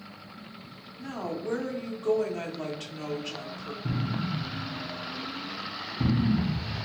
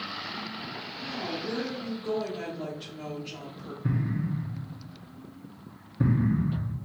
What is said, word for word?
Now, where are you going, I'd like to know, John Pertwee?